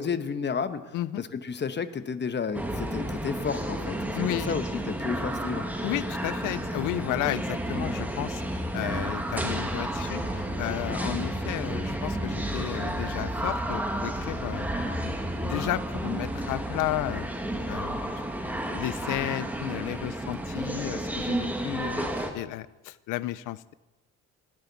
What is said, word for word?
osé être vulnérable Mmh mh. parce que tu sachais que tu étais déjà que tu étais tu étais forte, en fait. C'est pour Oui. ça aussi que tu as pu l'exprimer. Oui, tout à fait, exa oui, voilà, exactement, je pense, heu, tu as le mot là-dessus. Heu, en effet, heu, je pense que j'étais, heu, déjà forte pour écrire, heu, déjà pour mettre à plat, heu heu, les scènes, les ressentis, heu, ce que j'ai vécu et la la méchanceté.